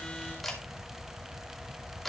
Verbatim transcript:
(no speech)